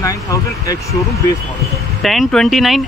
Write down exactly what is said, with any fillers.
nine thousand ex showroom base model ten twenty nine